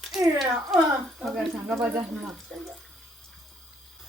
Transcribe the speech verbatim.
agak sangka pada